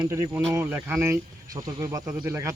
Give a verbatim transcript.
কোনো লেখা নেই, সতর্ক বার্তা যদি লেখা